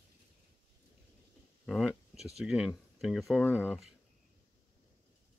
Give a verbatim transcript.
Right, just again, finger fore and aft.